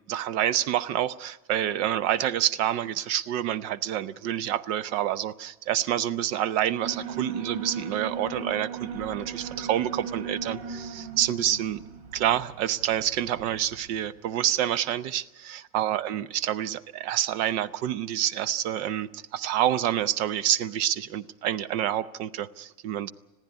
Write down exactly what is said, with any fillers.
Sachen allein zu machen auch, weil wenn man im Alltag ist, klar, man geht zur Schule, man hat seine gewöhnliche Abläufe, aber so erst mal so ein bisschen allein was erkunden, so ein bisschen neue Orte allein erkunden, wenn man natürlich Vertrauen bekommt von den Eltern, ist so ein bisschen klar. Als kleines Kind hat man noch nicht so viel Bewusstsein wahrscheinlich, aber, ähm, ich glaube, diese erste alleine erkunden, dieses erste, ähm, Erfahrung sammeln ist, glaube ich, extrem wichtig und eigentlich einer der Hauptpunkte, die man